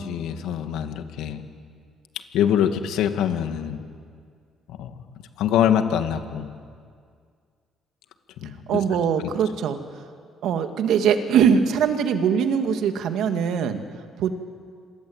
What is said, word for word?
주위에서만 이렇게 일부러 이렇게 비싸게 팔면은 어 관광할 맛도 안 나고 좀 어 뭐 그렇죠. 어 근데 이제 사람들이 몰리는 곳을 가면은 보